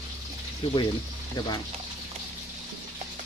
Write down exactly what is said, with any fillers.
คือบ่เห็นจะบาง